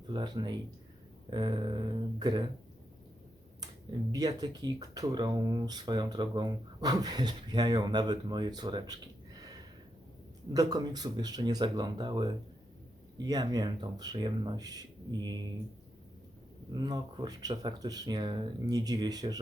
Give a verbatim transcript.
popularnej gry. Bijatyki, którą swoją drogą uwielbiają nawet moje córeczki. Do komiksów jeszcze nie zaglądały. Ja miałem tą przyjemność i no kurczę, faktycznie nie dziwię się, że